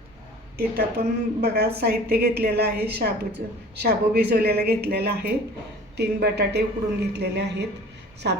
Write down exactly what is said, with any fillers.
इथं आपण बघा साहित्य घेतलेलं आहे. शाबूचं शाबू भिजवलेला घेतलेला आहे. तीन बटाटे उकडून घेतलेले आहेत. सात